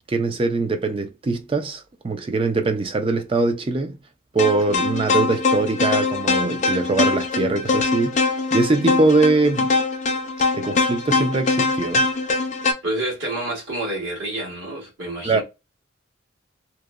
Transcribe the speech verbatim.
quieren ser independentistas, como que se quieren independizar del Estado de Chile por una deuda histórica, como que les robaron las tierras y cosas así. Y ese tipo de, de conflicto siempre ha existido. Pues es tema más como de guerrilla, ¿no? Me imagino. Claro.